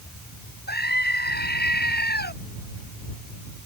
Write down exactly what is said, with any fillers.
(no speech)